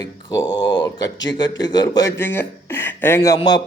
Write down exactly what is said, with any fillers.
கட்சி கட்சி கருப்பாச்சுங்க. எங்கள் அம்மா